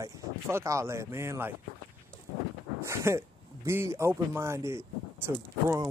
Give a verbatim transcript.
Like, fuck all that, man. Like, be open-minded to growing